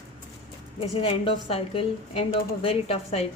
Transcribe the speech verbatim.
This is the end of cycle, end of a very tough cycle.